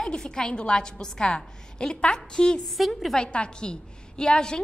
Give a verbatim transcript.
consegue ficar indo lá te buscar. Ele tá aqui, sempre vai estar aqui. E a gente